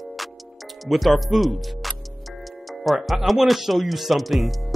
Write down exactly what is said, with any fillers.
with our foods. All right, I, I want to show you something